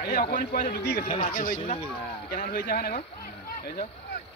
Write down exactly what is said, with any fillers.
এই অকণি পোৱালি ডুবি গৈছে, মাকে ধৰিছে না, কেনে ধৰিছে হয় নাই বাৰু? ধৰিছ